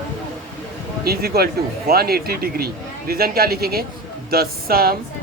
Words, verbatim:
Is equal to one eighty degree. Reason क्या लिखेंगे, the सम